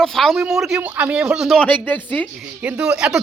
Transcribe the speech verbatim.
Fermi মুরগি আমি এ পর্যন্ত অনেক দেখছি, কিন্তু এত